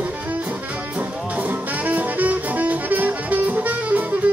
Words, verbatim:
(no speech)